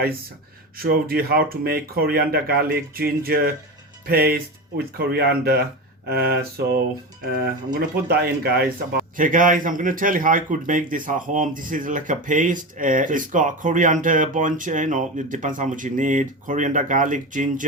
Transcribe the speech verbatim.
I showed you how to make coriander, garlic, ginger paste with coriander. Uh, so uh, I'm gonna put that in, guys. About okay, guys, I'm gonna tell you how I could make this at home. This is like a paste. Uh, it's got coriander bunch. You know, it depends how much you need. Coriander, garlic, ginger.